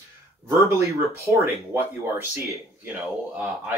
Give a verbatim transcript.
verbally reporting what you are seeing. You know, uh, I